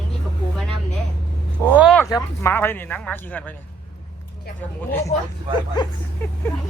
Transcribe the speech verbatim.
นี่กับปูมานั่มเนี่ยโอ้แคบหมาไปนี่นังหมาขี้เงินไปนี่แคบหมู